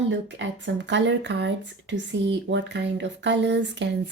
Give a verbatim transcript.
Look at some color cards to see what kind of colors can